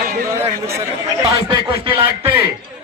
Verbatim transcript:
कुस्ती लागते.